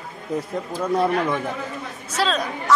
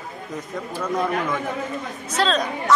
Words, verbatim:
तो इससे पूरा नॉर्मल हो जाता है सर।